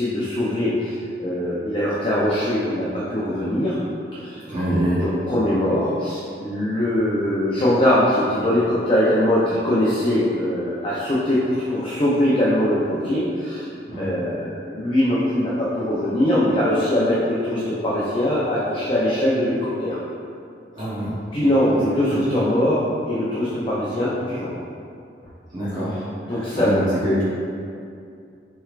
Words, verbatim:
de sauver, heu, il a heurté un rocher, il n'a pas pu revenir. Mmh mh. Donc premier mort. Le gendarme qui était dans l'hélicoptère également et qu'il connaissait, heu, a sauté pour pour sauver également le pompier. Mmh. Heu, lui non plus n'a pas pu revenir, mais il a réussi à mettre le touriste parisien accroché à l'échelle de l'hélicoptère. Ah oui. Bilan de deux sauveteurs morts et le touriste parisien vivant. D'accord. Donc ça Pas de sécurité.